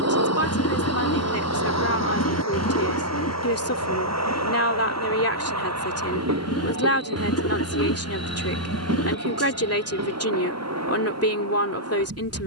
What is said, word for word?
Since biting those commanding lips, her brown eyes were full of tears. He was softening, now that the reaction had set in, was loud in her denunciation of the trick, and congratulated Virginia on not being one of those intimate